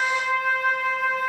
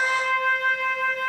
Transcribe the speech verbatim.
(no speech)